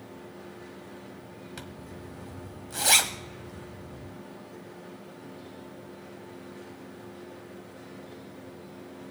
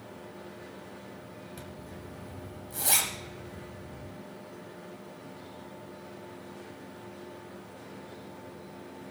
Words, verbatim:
(no speech)